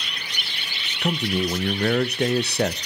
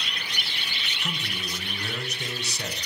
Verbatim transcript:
Come to me when your marriage day is set.